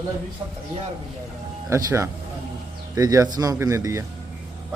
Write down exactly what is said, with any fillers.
ਸੱਤਰ ਹਜ਼ਾਰ ਰੁਪਏ। ਅੱਛਾ, ਤੇ ਜੈਸ ਨਾਲੋਂ ਕਿੰਨੇ ਦੀ ਆ?